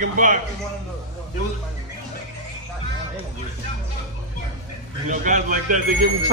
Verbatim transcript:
Buck. It was, you know, guys like that, they give them